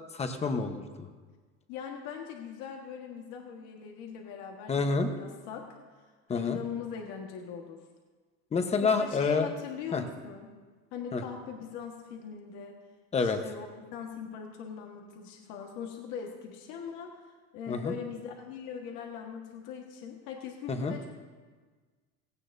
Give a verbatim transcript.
Saçma mı olurdu? Yani bence güzel böyle mizah öğeleriyle beraber Hı hı. yorumlasak Hı hı. inanılmaz eğlenceli olur. Mesela Mesela şeyi e, hatırlıyor heh, musun? Hani heh, Kahpe Bizans filminde işte evet. o Bizans İmparatorluğu'nun anlatılışı falan. Sonuçta bu da eski bir şey ama Hı e, hı. böyle mizahi ögelerle anlatıldığı için herkes Hı hı. güldü ve çok